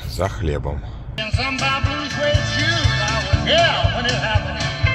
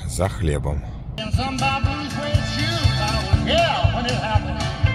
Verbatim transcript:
за хлебом.